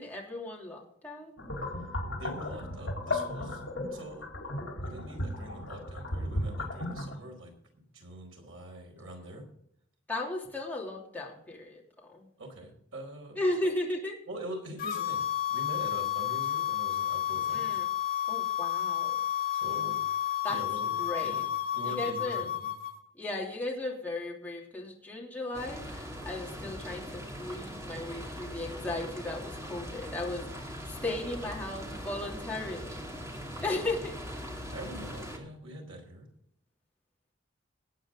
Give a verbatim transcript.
Everyone locked out? They were locked up. This was so we didn't meet like during the lockdown period. We met like during the summer, like June, July, around there. That was still a lockdown period, though. Okay. Uh, well, it was, here's the thing. We met at a fundraiser, and it was an outdoor fundraiser. Mm. Oh wow! So that's yeah, great. Yeah, we you guys were, yeah, you guys were very brave. Because June, July, I was still trying to breathe my way through the anxiety that was COVID. I was staying in my house voluntarily. I remember, yeah, we had that here.